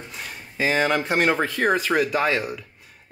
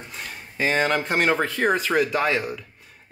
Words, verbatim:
and I'm coming over here through a diode.